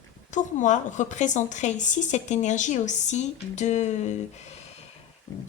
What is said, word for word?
pour moi, représenterait ici cette énergie aussi de,